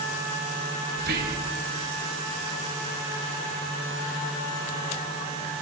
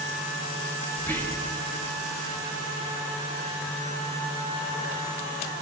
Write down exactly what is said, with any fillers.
V.